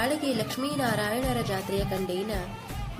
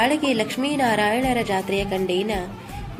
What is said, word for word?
ನಾಳೆಗೆ ಲಕ್ಷ್ಮೀನಾರಾಯಣರ ಜಾತ್ರೆಯ ಕಂಡೇನ